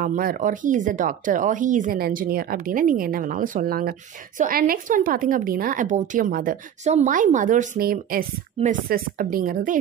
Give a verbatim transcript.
farmer or he is a doctor or he is an engineer அப்படினா நீங்க என்ன வேணாலும் சொல்லலாங்க. So and next one பாத்தீங்க அப்படினா about your mother. So my mother's name is Missus அப்படிங்கிறது